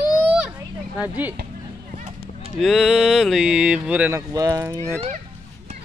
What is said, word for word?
Haji. Ye, libur enak banget.